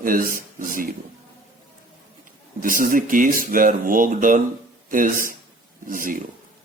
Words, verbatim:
is zero. This is the case where work done is zero.